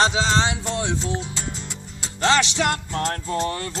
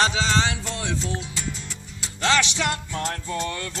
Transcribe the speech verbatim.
Hatte ein Volvo, da stand mein Volvo.